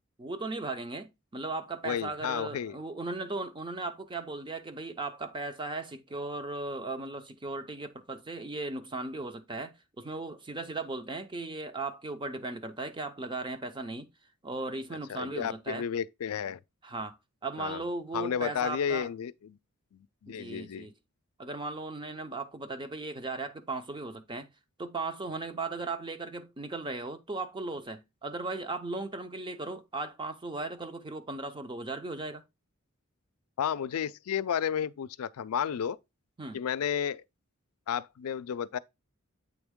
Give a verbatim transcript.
वो तो नहीं भागेंगे। मतलब आपका पैसा वही, अगर हाँ वही। वो उन्होंने तो उन्होंने आपको क्या बोल दिया कि भाई आपका पैसा है सिक्योर, मतलब सिक्योरिटी के पर्पज से ये नुकसान भी हो सकता है। उसमें वो सीधा सीधा बोलते हैं कि ये आपके ऊपर डिपेंड करता है कि आप लगा रहे हैं पैसा नहीं, और इसमें अच्छा, नुकसान भी ये हो सकता आपके है। विवेक पे है। हाँ, अब मान लो हाँ, वो हमने बता पैसा दिया आपका। ये इंजि- जी जी जी जी। जी। अगर मान लो उन्होंने आपको बता दिया भाई एक हजार है, आपके पाँच सौ भी हो सकते हैं, तो पाँच सौ होने के बाद अगर आप लेकर के निकल रहे हो तो आपको लॉस है। अदरवाइज आप लॉन्ग टर्म के लिए करो, आज पाँच सौ हुआ है तो कल को फिर वो पंद्रह सौ और दो हजार भी हो जाएगा। हाँ, मुझे इसके बारे में ही पूछना था। मान लो कि हम्म। मैंने, आपने जो बताया